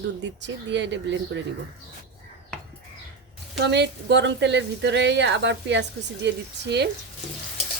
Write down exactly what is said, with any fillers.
দুধ দিচ্ছি, দিয়ে এটা ব্লেন্ড করে নিব। তো আমি গরম তেলের ভিতরেই আবার পেঁয়াজ কুচি দিয়ে দিচ্ছি।